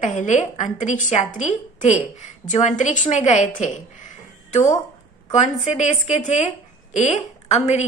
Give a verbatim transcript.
पहले अंतरिक्ष यात्री थे जो अंतरिक्ष में गए थे। तो कौन से देश के थे? A America